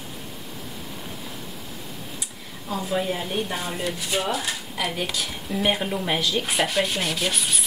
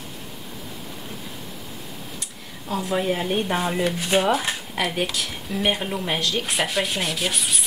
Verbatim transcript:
On va y aller dans le bas avec Merlot Magique. Ça peut être l'inverse aussi.